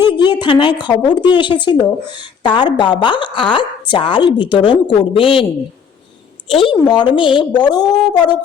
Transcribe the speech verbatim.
গিয়ে থানায় খবর দিয়ে এসেছিল তার বাবা আজ চাল বিতরণ করবেন। এই মর্মে বড় বড়